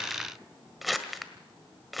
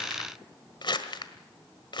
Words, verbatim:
(no speech)